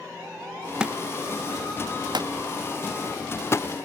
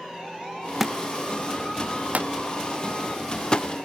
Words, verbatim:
(no speech)